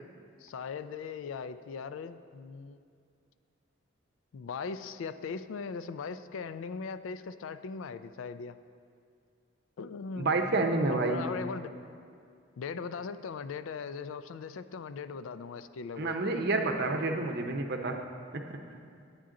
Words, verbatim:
शायद ये आई थी यार, बाईस या तेईस में, जैसे बाईस के एंडिंग में या तेईस के स्टार्टिंग में आई थी शायद, या बाईस के एंडिंग में भाई। आप एक बार डेट बता सकते हो? मैं डेट जैसे ऑप्शन दे सकते हो, मैं डेट बता दूंगा इसकी मैं लगभग। मुझे ईयर पता है, मुझे तो मुझे भी नहीं पता।